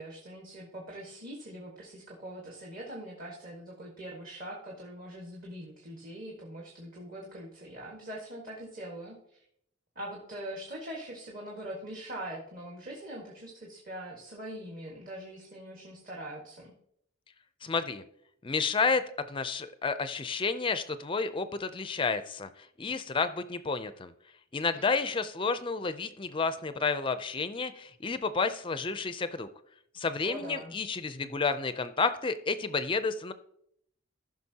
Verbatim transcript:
что-нибудь попросить или попросить какого-то совета, мне кажется, это такой первый шаг, который может сблизить людей и помочь друг другу открыться. Я обязательно так сделаю. А вот э, что чаще всего, наоборот, мешает новым жителям почувствовать себя своими, даже если они очень стараются? Смотри, мешает отнош- а- ощущение, что твой опыт отличается, и страх быть непонятым. Иногда еще сложно уловить негласные правила общения или попасть в сложившийся круг. Со О, временем да. и через регулярные контакты эти барьеры становятся